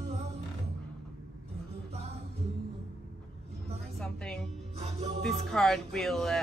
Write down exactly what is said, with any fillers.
Something this card will uh,